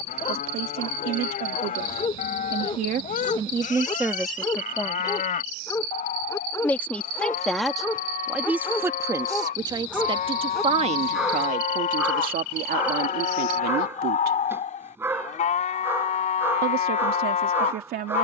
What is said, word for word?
was placed an image of Buddha, and here an evening service was performed. Makes me think that. Why, these footprints, which I expected to find, he cried, pointing to the sharply outlined imprint of a neat boot. All the circumstances of your family